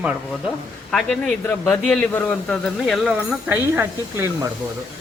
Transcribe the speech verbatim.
ಮಾಡಬಹುದು. ಹಾಗೇನೆ ಇದರ ಬದಿಯಲ್ಲಿ ಬರುವಂತದನ್ನು ಎಲ್ಲವನ್ನು ಕೈ ಹಾಕಿ ಕ್ಲೀನ್ ಮಾಡಬಹುದು.